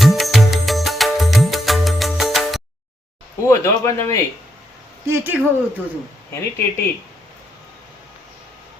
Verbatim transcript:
હું ધો પણ તમે ટેટી ખોલતો છું એની ટેટી